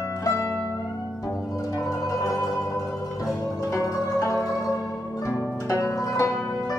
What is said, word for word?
(no speech)